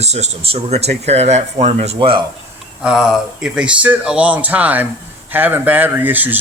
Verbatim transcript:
the system. So we're going to take care of that for them as well. Uh, if they sit a long time, having battery issues